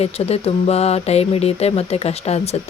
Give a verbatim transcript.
ಹೆಚ್ಚೋದೇ ತುಂಬ ಟೈಮ್ ಹಿಡಿಯುತ್ತೆ ಮತ್ತು ಕಷ್ಟ ಅನಿಸುತ್ತೆ.